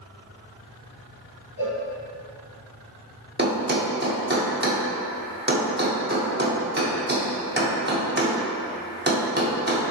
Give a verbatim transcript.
(no speech)